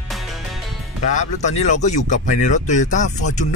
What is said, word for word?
ครับแล้วตอนนี้เราก็อยู่กับภายในรถ Toyota Fortuner